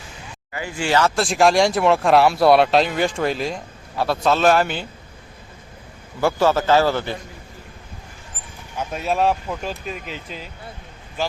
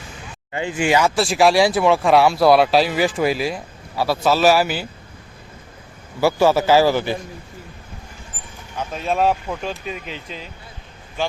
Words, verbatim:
काही जे आता शिकाले यांच्यामुळे खरा आमचा वाला टाइम वेस्ट व्हायले. आता चाललोय आम्ही, बघतो आता काय होतं ते. आता याला फोटो ते घ्यायचे.